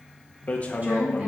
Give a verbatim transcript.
But